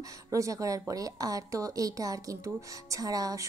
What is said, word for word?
রোজা করার পরে। আর তো এইটা আর কিন্তু ছাড়া